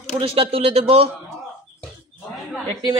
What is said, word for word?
পুরস্কার তুলে দেব। একটি